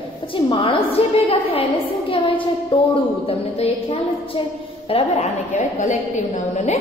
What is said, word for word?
પછી માણસ જે ભેગા થાય એને શું કહેવાય છે? ટોળું. તમને તો એ ખ્યાલ જ છે, બરાબર. આને કહેવાય કલેક્ટિવ નાઉન અને